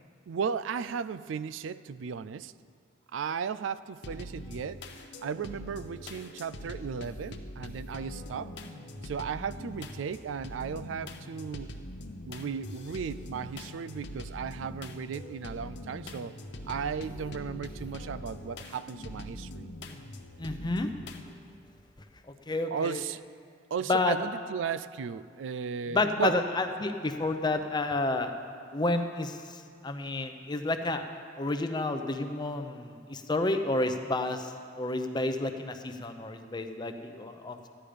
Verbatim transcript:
Well, I haven't finished it to be honest. I'll have to finish it yet. I remember reaching chapter eleven and then I stopped. So I have to retake and I'll have to re- read my history because I haven't read it in a long time. So I don't remember too much about what happens to my history. Mm-hmm. Okay, okay. Also, also I wanted But to ask you. but Uh, but well, I think before that, uh, when is I mean, is like a original Digimon story, or is based or is based like in a season, or is based like on, on